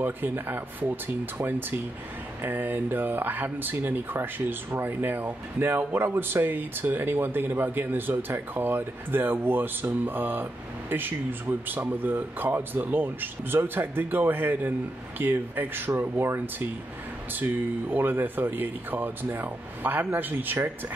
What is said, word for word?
working at fourteen twenty, and uh, I haven't seen any crashes right now. Now, what I would say to anyone thinking about getting this Zotac card, there were some uh, issues with some of the cards that launched. Zotac did go ahead and give extra warranty to all of their thirty eighty cards now. I haven't actually checked